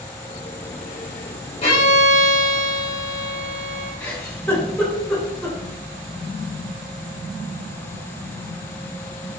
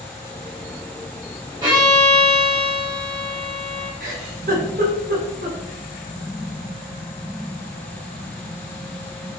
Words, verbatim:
(no speech)